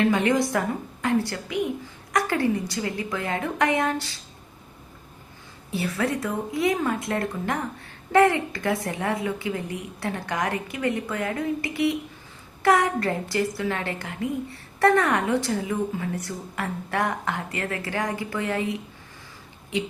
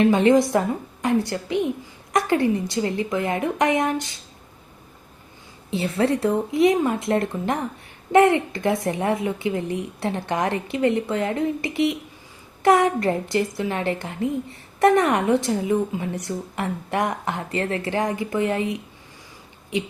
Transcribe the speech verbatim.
నేను మళ్ళీ వస్తాను అని చెప్పి అక్కడి నుంచి వెళ్ళిపోయాడు అయాన్ష్. ఎవరితో ఏం మాట్లాడకుండా డైరెక్ట్గా సెల్లార్లోకి వెళ్ళి తన కార్ ఎక్కి వెళ్ళిపోయాడు ఇంటికి. కార్ డ్రైవ్ చేస్తున్నాడే కానీ తన ఆలోచనలు మనసు అంతా ఆద్య దగ్గర ఆగిపోయాయి.